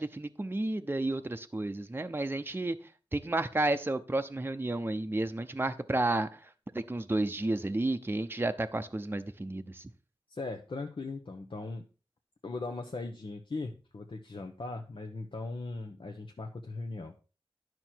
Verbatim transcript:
definir comida e outras coisas, né? Mas a gente tem que marcar essa próxima reunião aí mesmo. A gente marca para daqui uns dois dias ali, que a gente já tá com as coisas mais definidas. Certo, tranquilo então. Então, eu vou dar uma saidinha aqui, que eu vou ter que jantar, mas então a gente marca outra reunião.